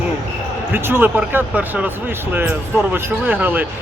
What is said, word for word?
Відчули паркет, перший раз вийшли, здорово, що виграли.